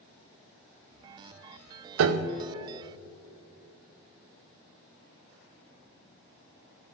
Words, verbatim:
(no speech)